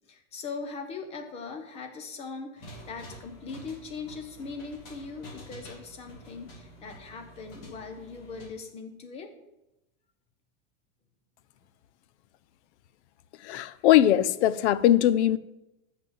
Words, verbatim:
So, have you ever had a song that completely changed its meaning for you because of something that happened while you were listening to it? Oh, yes, that's happened to me